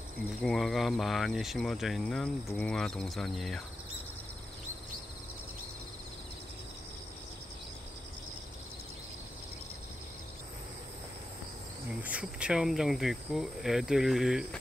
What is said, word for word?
무궁화가 많이 심어져 있는 무궁화 동산이에요. 숲 체험장도 있고 애들